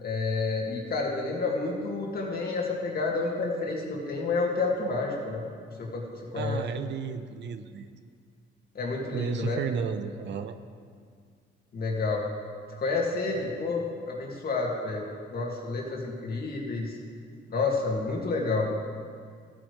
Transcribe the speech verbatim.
É, e, cara, me lembra muito também essa pegada. A única referência que eu tenho é o Teatro Mágico, né? Não sei o quanto você Ah, conhece. é lindo, lindo, lindo. É muito lindo, Conheço o né? Fernando. Ah, Legal. Você conhece ele? Pô, abençoado, velho. Nossa, letras incríveis. Nossa, muito legal.